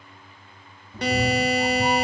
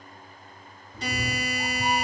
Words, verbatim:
(no speech)